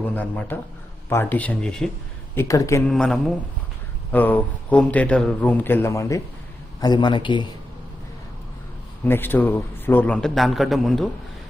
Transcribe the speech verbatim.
ఉందన్నమాట పార్టీషన్ చేసి. ఇక్కడికి మనము హోమ్ థియేటర్ రూమ్కి వెళ్దామండి. అది మనకి నెక్స్ట్ ఫ్లోర్లో ఉంటుంది. దానికంటే ముందు